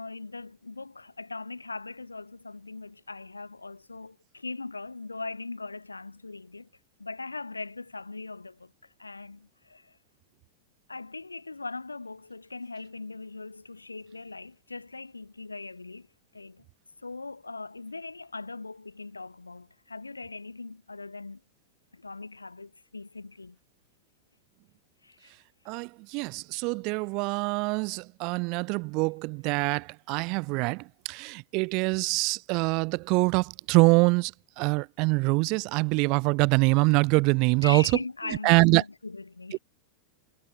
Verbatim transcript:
Uh, the book Atomic Habit is also something which I have also came across, though I didn't got a chance to read it. But I have read the summary of the book, and I think it is one of the books which can help individuals to shape their life, just like Ikigai, I believe. Right. So, uh, is there any other book we can talk about? Have you read anything other than Atomic Habits recently? Uh, yes, so there was another book that I have read. It is uh, The Court of Thrones uh, and Roses. I believe I forgot the name. I'm not good with names also. I'm And not good with names.